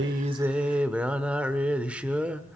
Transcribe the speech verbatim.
Easy, but I'm not really sure.